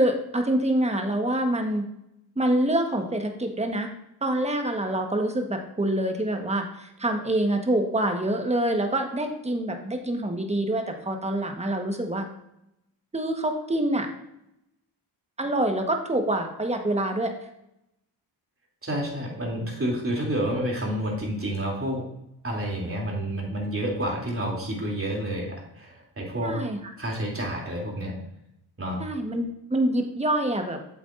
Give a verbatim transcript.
คือเอาจริง ๆ อะ เราว่ามัน มันเรื่องของเศรษฐกิจด้วยนะ ตอนแรกอะล่ะ เราก็รู้สึกแบบคุณเลยที่แบบว่าทำเองอะถูกกว่าเยอะเลย แล้วก็ได้กินแบบ ได้กินของดี ๆ ด้วย แต่พอตอนหลังอะเรารู้สึกว่า ซื้อเขากินน่ะ อร่อยแล้วก็ถูกกว่า ประหยัดเวลาด้วย ใช่ ๆ มัน คือ คือถ้าเกิดว่ามันไปคำนวณจริง ๆ แล้วพวก อะไรอย่างเงี้ย มัน มัน มันเยอะกว่าที่เราคิดไว้เยอะเลยอะ ไอ้พใชว่กค่ะ ค่าใช้จ่าย อะไรพวกเนี้ย เนาะ ใช่ มัน มันยิบย่อยอะแบบ